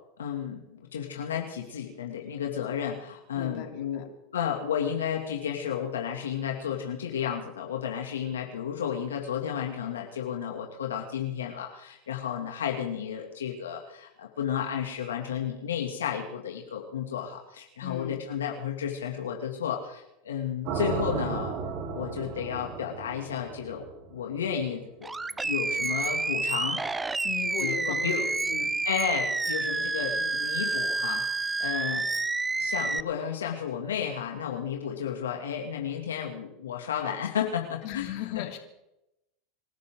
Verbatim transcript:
嗯，就是承担起自己的那那个责任。明白嗯，明白。我呃，我应该这件事我本来是应该做成这个样子的，我本来是应该比如说我应该昨天完成的，结果呢，我拖到今天了，然后呢，害得你这个，呃，不能按时完成你那下一步的一个工作哈，然后我得嗯。承担，我说这全是我的错。嗯，最后呢，我就得要表达一下这个我愿意有什么补偿，弥补的方式，嗯。比如哎，有什么这个弥补哈。呃，像如果要像是我妹哈，那我弥补就是说，哎，那明天我刷碗。